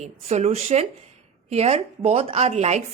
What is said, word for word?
Solution. Here both are like